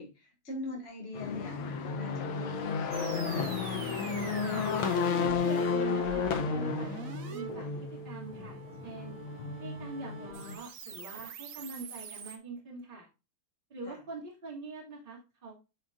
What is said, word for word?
จำนวนไอเดียเนี่ยมันก็น่าจะเพิ่มขึ้นนะคะมีฝากกิจกรรมค่ะเช่นมีการหยอกล้อหรือว่าให้กำลังใจกันมากยิ่งขึ้นค่ะหรือว่าคนค่ะที่เคยเงียบนะคะเขา